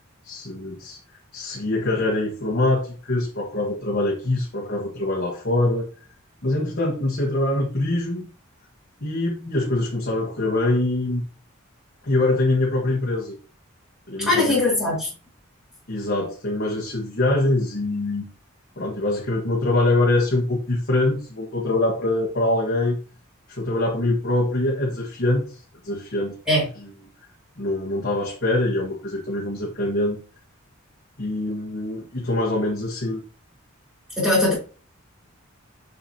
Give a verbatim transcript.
Se, se seguia carreira em informática, se procurava um trabalho aqui, se procurava um trabalho lá fora. Mas, entretanto, comecei a trabalhar no turismo e, e as coisas começaram a correr bem e, e agora tenho a minha própria empresa. Olha que engraçados! Exato, tenho uma agência de viagens e pronto, e basicamente o meu trabalho agora é ser um pouco diferente. Não estou a trabalhar para, para alguém, estou a trabalhar para mim própria. É desafiante, é desafiante. É. Não, não estava à espera e é uma coisa que também vamos aprendendo. E estou mais ou menos assim. Então, eu estou